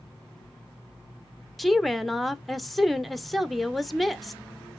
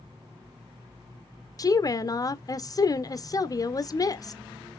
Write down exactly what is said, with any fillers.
She ran off as soon as Sylvia was missed.